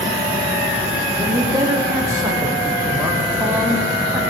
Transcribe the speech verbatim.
And we better have somebody who can work on